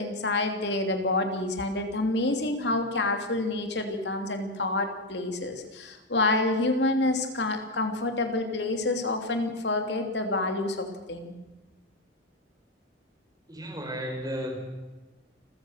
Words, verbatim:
inside their bodies, and it's amazing how careful nature becomes and thought places. While human is co- comfortable places often forget the values of the thing. Yeah, and uh,